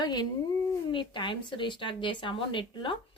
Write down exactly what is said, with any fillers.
ఎన్ని times restart చేసామో నెట్లో